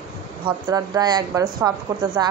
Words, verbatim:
ভাতটায় একবারে সার্ভ করতে যা